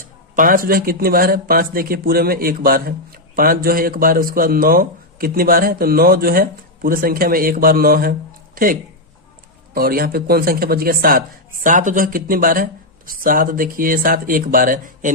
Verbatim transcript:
पांच जो है कितनी बार है, पांच देखिए पूरे में एक बार है, पांच जो है एक बार है। उसके बाद नौ कितनी बार है, तो नौ जो है पूरे संख्या में एक बार नौ है, ठीक। और यहाँ पे कौन संख्या बच गया, सात, सात जो है कितनी बार है, तो सात देखिए सात एक बार है।